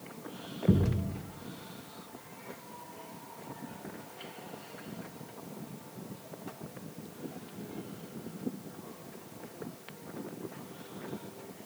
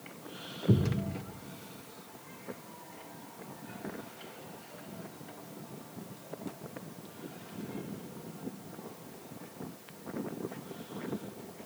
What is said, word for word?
(no speech)